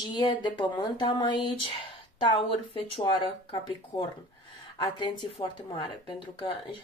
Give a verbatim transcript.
Energie de pământ am aici, Taur, Fecioară, Capricorn. Atenție foarte mare, pentru că